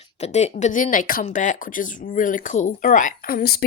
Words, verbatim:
but they but then they come back, which is really cool. Alright, I'm speaking